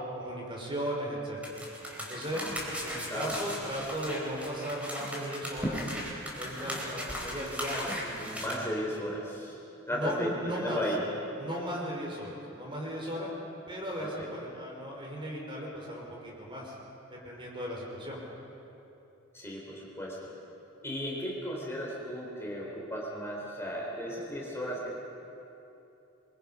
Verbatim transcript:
comunicaciones, etcétera. Entonces, trato, trato de no pasar más de diez horas en más de diez horas. Tratas de no, no, ahí. No más de diez horas, no más de diez horas, pero a veces bueno, no, es inevitable empezar un poquito más, dependiendo de la situación. Sí, por supuesto. ¿Y qué consideras tú que ocupas más? O sea, de esas diez horas que